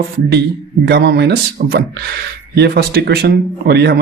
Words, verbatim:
Of D gamma minus one. ये first equation और ये हमारा